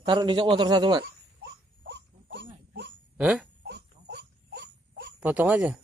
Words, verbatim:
Taruh di jok motor satu, Mat. Hah? Potong aja.